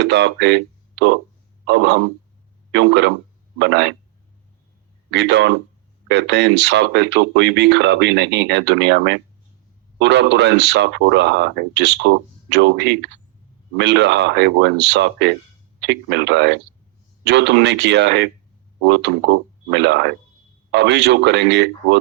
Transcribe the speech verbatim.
ताप है तो अब हम क्यों कर्म बनाएं। गीता कहते हैं इंसाफ है तो कोई भी खराबी नहीं है दुनिया में, पूरा पूरा इंसाफ हो रहा है, जिसको जो भी मिल रहा है वो इंसाफ है, ठीक मिल रहा है। जो तुमने किया है वो तुमको मिला है, अभी जो करेंगे वो